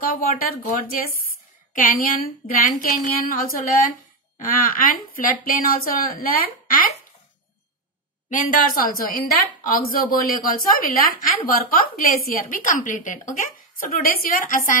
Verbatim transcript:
Aqua Water, Gorgeous Canyon, Grand Canyon also learn, uh, and Floodplain also learn, and Mendars also. In that, Oxbow Lake also we learn, and work of glacier we completed. Okay. So today's your assignment.